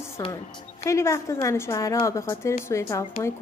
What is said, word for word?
خیلی وقت زن و شوهرها به خاطر سوء تفاهم